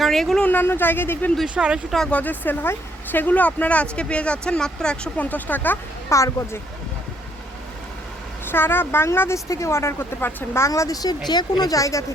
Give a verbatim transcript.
কারণ এগুলো অন্যান্য জায়গায় দেখবেন দুইশো আড়াইশো টাকা গজের সেল হয়, সেগুলো আপনারা আজকে পেয়ে যাচ্ছেন মাত্র একশো পঞ্চাশ টাকা পার গজে। সারা বাংলাদেশ থেকে অর্ডার করতে পারছেন, বাংলাদেশের যে কোনো জায়গা থেকে।